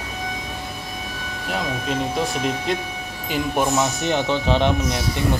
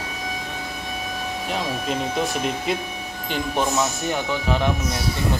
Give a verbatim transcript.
Ya, mungkin itu sedikit informasi atau cara menyeting